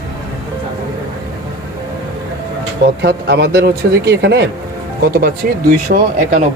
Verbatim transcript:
অর্থাৎ আমাদের হচ্ছে যে কি এখানে কত পাচ্ছি দুইশো একানব্বই